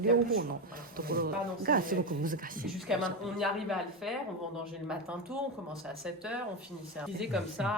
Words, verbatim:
両方のところがすごく難しい。Jusqu'à maintenant, on y arrive à le faire. On vendangeait le matin tôt, on commençait à sept heures, on finissait à... comme ça.